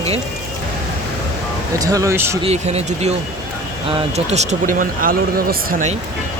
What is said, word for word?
এটা হলো এই সিঁড়ি। এখানে যদিও যথেষ্ট পরিমাণ আলোর ব্যবস্থা নাই,